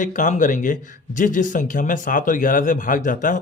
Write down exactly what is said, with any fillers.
एक काम करेंगे, जिस जिस संख्या में सात और ग्यारह से भाग जाता है